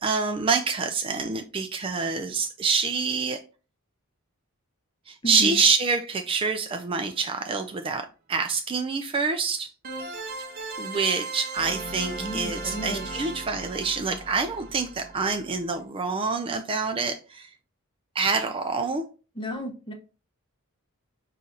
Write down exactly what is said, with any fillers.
Um, my cousin, because she she Mhm. shared pictures of my child without asking me first, which I think is a Oh. huge violation. Like, I don't think that I'm in the wrong about it at all. No, no.